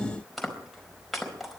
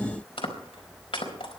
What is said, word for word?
(no speech)